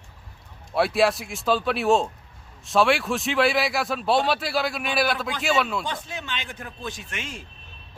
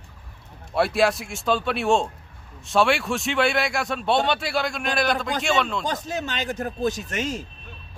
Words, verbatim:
ऐतिहासिक स्थल पनि हो। सबै खुसी भइरहेका छन्। बहुमतले गरेको निर्णयलाई तपाईँ के भन्नुहुन्छ? कसले मागेको थियो कोशी चाहिँ?